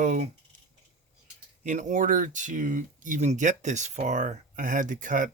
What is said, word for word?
So in order to even get this far, I had to cut